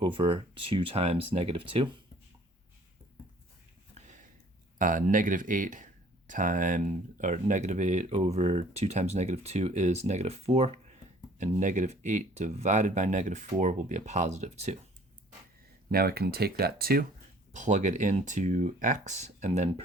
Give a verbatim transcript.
over two times negative two. Uh, negative eight times, or negative eight over two times negative two is negative four, and negative eight divided by negative four will be a positive two. Now I can take that two, plug it into x, and then